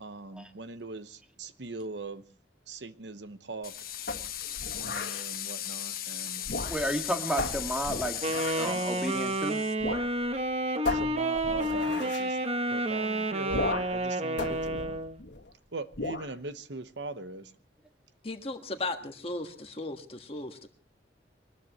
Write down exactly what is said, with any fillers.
um, went into his spiel of Satanism talk and whatnot. And wait, are you talking about Shema, like um, obedient to? Well, he even admits who his father is. He talks about the source, the source, the source. The...